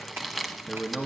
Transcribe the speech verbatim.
There were no